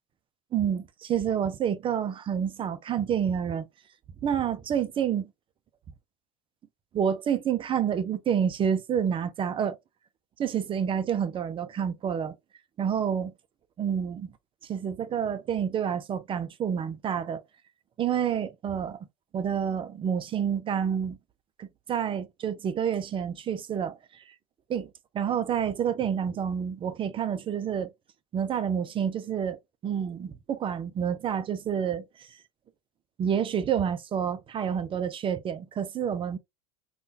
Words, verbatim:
嗯，其实我是一个很少看电影的人。那最近我最近看的一部电影其实是《哪吒二》，就其实应该就很多人都看过了。然后，嗯，其实这个电影对我来说感触蛮大的，因为呃，我的母亲刚在就几个月前去世了，并然后在这个电影当中，我可以看得出，就是哪吒的母亲，就是嗯，不管哪吒就是，也许对我们来说，他有很多的缺点，可是我们